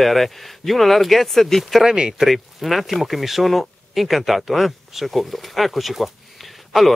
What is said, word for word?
di una larghezza di tre metri. Un attimo che mi sono incantato, eh? Un secondo, eccoci qua. Allora,